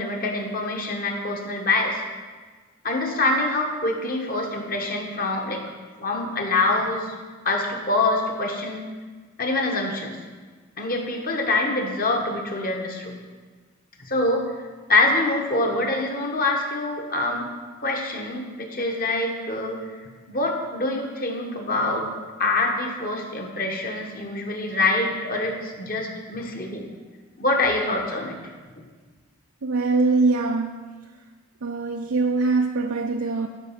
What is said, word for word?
limited information and personal bias. Understanding how quickly first impression from like form allows us to pause to question or even assumptions and give people the time they deserve to be truly understood. So as we move forward, I just want to ask you um question which is like uh, what do you think about are the first impressions usually right or it's just misleading? What are your thoughts on it? Well, yeah, uh, you have provided a